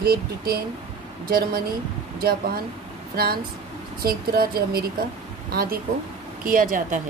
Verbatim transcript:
Great Britain, Germany, Japan, France, संयुक्त राज्य America आदि को किया जाता है।